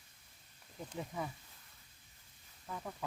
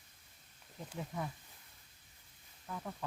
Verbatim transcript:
เก็บเลยค่ะป้าต้องขอ